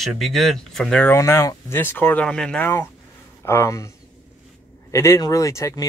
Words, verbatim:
should be good from there on out. This car that I'm in now, um, it didn't really take me